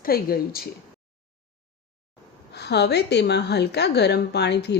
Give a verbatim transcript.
થઈ ગયું છે. હવે તેમાં હલકા ગરમ પાણીથી